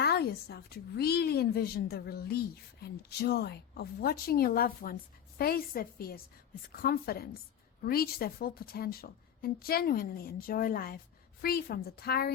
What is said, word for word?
Allow yourself to really envision the relief and joy of watching your loved ones face their fears with confidence, reach their full potential, and genuinely enjoy life, free from the tiring